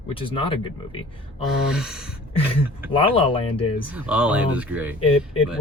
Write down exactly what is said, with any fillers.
which is not a good movie. Um, La La Land is. La La Land um, is great. It it.